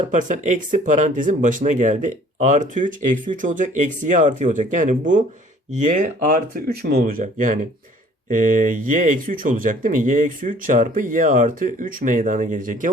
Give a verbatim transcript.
Yaparsan eksi parantezin başına geldi. Artı üç, eksi üç olacak. Eksi y artı y olacak. Yani bu y artı üç mü olacak? Yani e, y eksi üç olacak değil mi? Y eksi üç çarpı y artı üç meydana gelecek. Ya